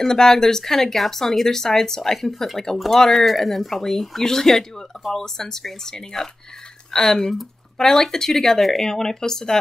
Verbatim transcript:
in the bag, there's kind of gaps on either side, so I can put like a water and then probably, usually I do a, a bottle of sunscreen standing up. Um, but I like the two together, and when I posted that